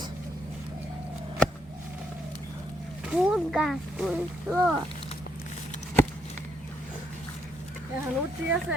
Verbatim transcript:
ফুল গাছ ফুল তো এখন উঠতে আছে